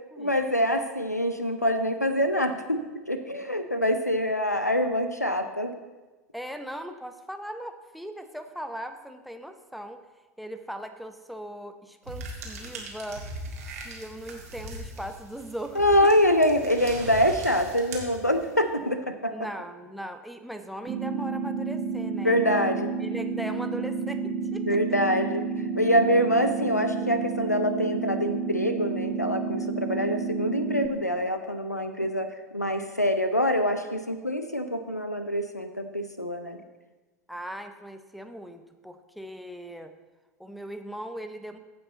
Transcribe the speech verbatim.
Mas é assim, a gente não pode nem fazer nada, porque vai ser a, a irmã chata. É, não, não posso falar, não. Filha, se eu falar, você não tem noção. Ele fala que eu sou expansiva, que eu não entendo o espaço dos outros. Ai, ele, ele ainda é chato, ele não mudou nada. Não, não. E, mas homem demora a amadurecer, né? Verdade. Ele ainda é um adolescente. Verdade. E a minha irmã, assim, eu acho que a questão dela ter entrado em emprego, né? Que ela começou a trabalhar no segundo emprego dela. E ela tá numa empresa mais séria agora, eu acho que isso influencia um pouco no amadurecimento da pessoa, né? Ah, influencia muito, porque o meu irmão, ele